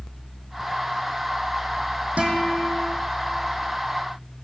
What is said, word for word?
(no speech)